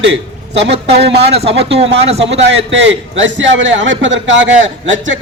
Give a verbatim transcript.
சமத்துவமான சமத்துவமான சமுதாயத்தை ரஷ்யாவிலே அமைப்பதற்காக லட்ச